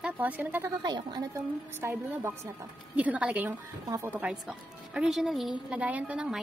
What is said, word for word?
Tapos, kung nagtataka kayo kung ano tong sky blue na box na to, dito nakalagay yung mga photo cards ko. Originally, lagayan to ng mic.